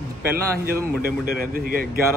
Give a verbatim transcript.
ਪਹਿਲਾਂ ਅਸੀਂ ਜਦੋਂ ਮੁੰਡੇ ਮੁੰਡੇ ਰਹਿੰਦੇ ਸੀਗੇ ਗਿਆਰਾਂ